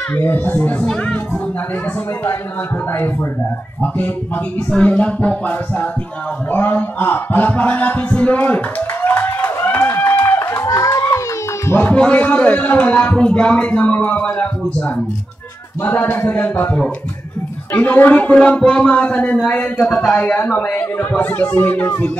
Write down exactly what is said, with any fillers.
Yes, yes. Kasabay tayo naman po tayo for that. Okay, magkikisaya lang po para sa ating uh, warm up. Palakpakan natin si Lord. Huwag po kayo magdala, wala pong gamit na mawawala po dyan. Madadagdagan pa po. Inuulit ko lang po mga kananayan, katatayan, mamaya nyo na po asikasuhin yung food.